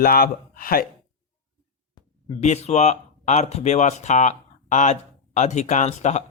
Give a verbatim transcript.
लाभ है। विश्व अर्थव्यवस्था आज अधिकांशतः